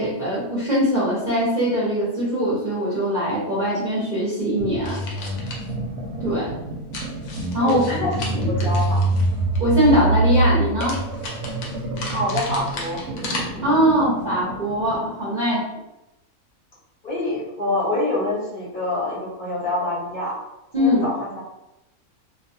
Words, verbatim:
呃申请了 C I C 的这个资助，所以我就来国外这边学习一年。对，然后我现在什么国家啊？我现在在澳大利亚，你呢？哦，我在法国。哦，法国，好嘞。我也我我也有认识一个一个朋友在澳大利亚，今天早上才。